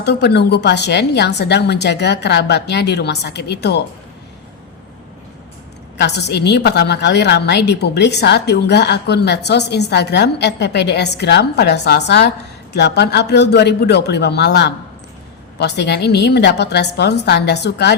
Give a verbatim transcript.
satu penunggu pasien yang sedang menjaga kerabatnya di rumah sakit itu. Kasus ini pertama kali ramai di publik saat diunggah akun medsos Instagram et ppdsgram pada Selasa delapan April dua ribu dua puluh lima malam. Postingan ini mendapat respons tanda suka